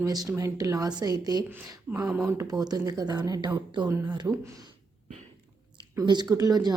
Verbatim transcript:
Investment loss అయితే మా amount పోతుంది కదా అనే డౌట్తో ఉన్నారు. బిస్కుట్లో